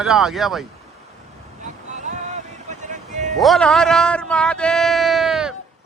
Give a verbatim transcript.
मजा आ गया भाई। बोल हर हर महादेव।